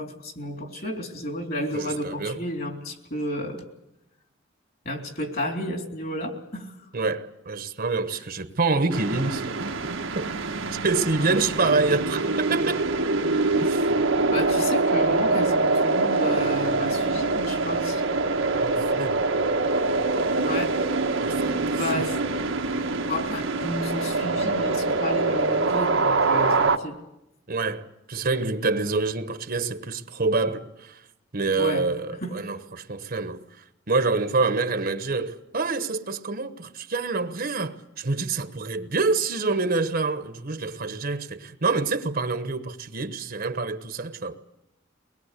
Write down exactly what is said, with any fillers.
Pas forcément au Portugal, parce que c'est vrai que l'Eldorado J'espère bien. portugais, il est un petit peu, euh, il est un petit peu tari à ce niveau-là. Ouais, ouais, j'espère bien, parce que j'ai pas envie qu'ils viennent ici. Et s'ils viennent, je pars ailleurs. Bah, tu sais que moi, quasiment tout le monde euh, m'a suivi quand je suis parti. Ah, la flemme. Ouais. La flemme de Bah, fou. c'est- bon, après, ils nous ont suivis, mais ils sont pas allés dans le même pays, donc euh, tranquille. Ouais. Puis c'est vrai que vu que t'as des origines portugaises, c'est plus probable. Mais Ouais. euh, ouais, non, franchement, flemme, hein. Moi, genre, une fois, ma mère, elle m'a dit, euh, ah, et ça se passe comment au Portugal? En vrai, euh, je me dis que ça pourrait être bien si j'emménage là, hein. Du coup, je l'ai refroidi direct. Je fais, non, mais tu sais, il faut parler anglais ou portugais. Tu sais rien parler de tout ça, tu vois.